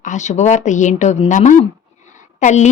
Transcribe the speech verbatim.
ఆ శుభవార్త ఏంటో విందామా? తల్లి